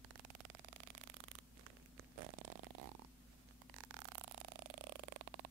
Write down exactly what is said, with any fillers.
(no speech)